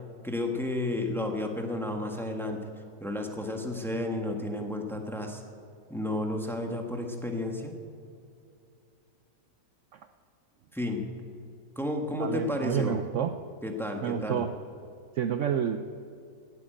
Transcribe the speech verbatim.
Creo que lo había perdonado más adelante, pero las cosas suceden y no tienen vuelta atrás. ¿No lo sabe ya por experiencia? Fin. ¿Cómo, cómo te pareció? Me gustó. ¿Qué tal? Me ¿Qué gustó. tal? Siento que el,